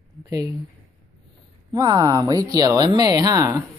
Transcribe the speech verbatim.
OK， 哇，每一隻來咩哈？